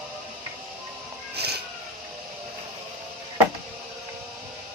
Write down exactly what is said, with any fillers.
(no speech)